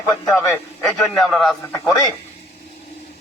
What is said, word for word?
করতে হবে, এই জন্য আমরা রাজনীতি করি।